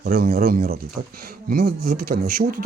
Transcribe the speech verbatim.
районній раді. Так? У мене запитання, а що ви тут